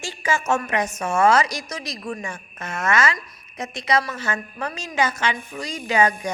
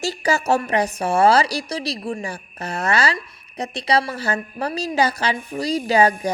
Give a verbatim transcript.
Ketika kompresor itu digunakan ketika memindahkan fluida